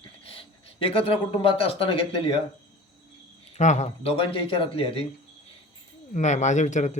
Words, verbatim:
एकत्र कुटुंबात असताना घेतलेली हा हा दोघांच्या विचारातली आहे ती नाही माझ्या विचारात